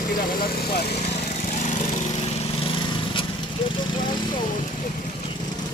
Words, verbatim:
Tira,